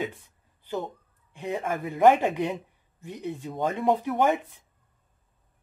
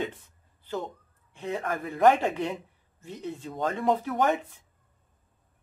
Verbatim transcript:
So here I will write again, V is the volume of the whites,